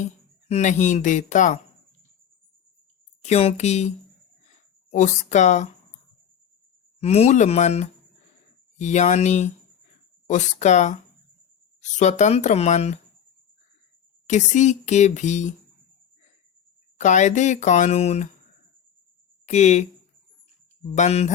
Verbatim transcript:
नहीं देता, क्योंकि उसका मूल मन यानी उसका स्वतंत्र मन किसी के भी कायदे कानून के बंधन